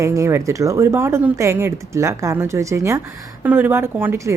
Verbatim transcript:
തേങ്ങയും എടുത്തിട്ടുള്ളത്. ഒരുപാടൊന്നും തേങ്ങ എടുത്തിട്ടില്ല. കാരണം ചോദിച്ചു കഴിഞ്ഞാൽ നമ്മൾ ഒരുപാട് ക്വാണ്ടിറ്റി